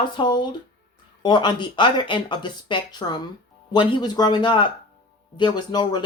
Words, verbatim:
household, or on the other end of the spectrum, when he was growing up, there was no religion.